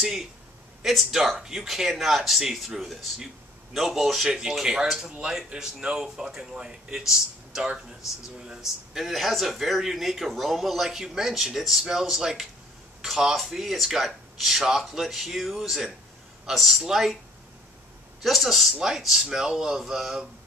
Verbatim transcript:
See, it's dark. You cannot see through this. You, no bullshit, you can't. Right up to the light, there's no fucking light. It's darkness is what it is. And it has a very unique aroma, like you mentioned. It smells like coffee. It's got chocolate hues and a slight, just a slight smell of uh,